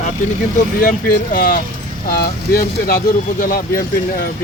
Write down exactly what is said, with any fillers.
তিনি কিন্তু বিএনপির বিএনপি রাজুর উপজেলা বিএনপির